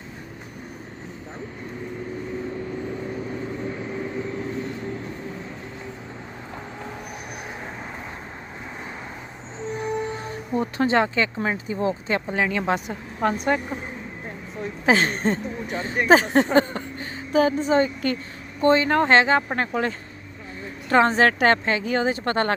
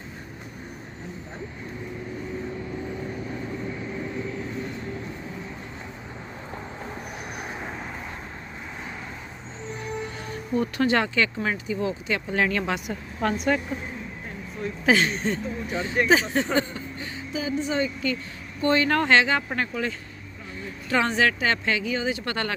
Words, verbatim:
ਉੱਥੋਂ ਜਾ ਕੇ ਇੱਕ ਮਿੰਟ ਦੀ ਵੋਕ ਤੇ ਆਪਾਂ ਲੈਣੀ ਆ ਬੱਸ ਪੰਜ ਸੌ ਇੱਕ ਤਿੰਨ ਸੌ ਇੱਕੀ ਕੋਈ ਨਾ ਉਹ ਹੈਗਾ ਆਪਣੇ ਕੋਲੇ ਟ੍ਰਾਂਜ਼ਿਟ ਐਪ ਹੈਗੀ ਉਹਦੇ 'ਚ ਪਤਾ ਲੱਗ